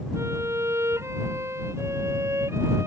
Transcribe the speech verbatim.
(no speech)